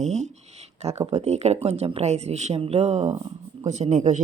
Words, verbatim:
కాకపోతే ఇక్కడ కొంచెం ప్రైస్ విషయంలో కొంచెం నెగోషియేట్